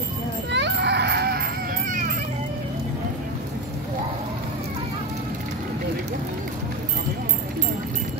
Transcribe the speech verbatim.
There you go.